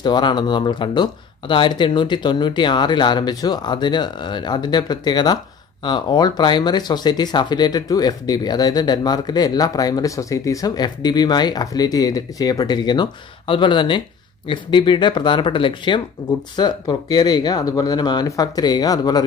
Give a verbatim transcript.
സ്റ്റോറാണെന്ന് നമ്മൾ കണ്ടു. അത് ആയിരത്തി എണ്ണൂറ്റി തൊണ്ണൂറ്റി ആറിൽ ആരംഭിച്ചു. അതിന് അതിൻ്റെ പ്രത്യേകത all primary societies affiliated to F D B, അതായത് ഡെൻമാർക്കിലെ എല്ലാ പ്രൈമറി സൊസൈറ്റീസും എഫ് ഡി ബിയുമായി അഫിലിയേറ്റ് ചെയ്ത് ചെയ്യപ്പെട്ടിരിക്കുന്നു. അതുപോലെ തന്നെ എഫ് ഡി ബിയുടെ പ്രധാനപ്പെട്ട ലക്ഷ്യം ഗുഡ്സ് പ്രൊക്യൂർ ചെയ്യുക, അതുപോലെ തന്നെ മാനുഫാക്ചർ ചെയ്യുക, അതുപോലെ